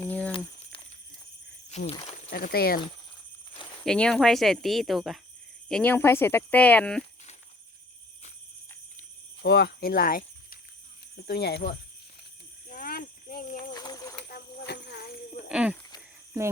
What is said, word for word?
เยื่องนี่ตะกะแตนอย่าเยื่องไฟใส่ตีตัวกะอย่าเยื่องไฟใส่ตะกะแตนพอเห็นหลายมันตัวใหญ่พอ